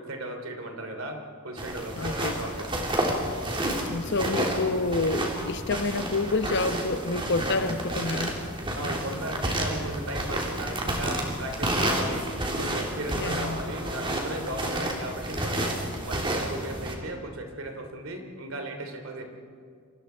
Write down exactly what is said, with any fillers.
Website develop చేయడం అంటారు కదా, ఫుల్ స్టాక్ డెవలప్మెంట్. సో మీకు ఇష్టమైన గూగుల్ జాబ్ మీరు కొట్టాలనుకుంటున్నారా? కొంచెం ఎక్స్పీరియన్స్ వస్తుంది, ఇంకా లేటెస్ట్